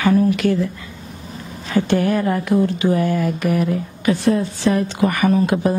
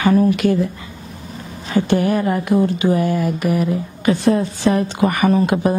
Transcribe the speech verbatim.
حنون كذا حتى هي راكور دوايا جاري قصة سايد كو حنون كبدن